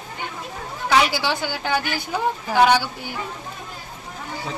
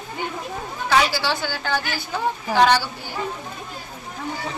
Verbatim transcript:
কালকে দশ হাজার টাকা দিয়েছিল, তার আগে